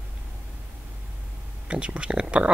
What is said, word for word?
Będzie można grać para.